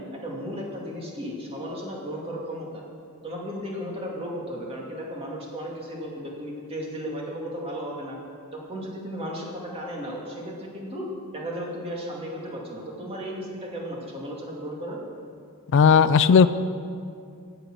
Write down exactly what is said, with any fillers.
একটা মূল একটা জিনিস কি সমালোচনা গ্রহণ করার ক্ষমতা। তোমাকে কিন্তু এই ক্ষমতাটা গ্রো করতে হবে। কারণ কি দেখো মানুষ তো অনেক কিছুই বলবে, তুমি টেস্ট দিলে হয়তো বা কোথাও ভালো হবে না। তখন যদি তুমি মানুষের কথা কানে নাও সেক্ষেত্রে কিন্তু দেখা যাবে তুমি আর সামনে এগোতে পারছো না। তো তোমার এই ইনস্টিংক্টটা কেমন আছে সমালোচনা গ্রহণ করার? আহ আসলে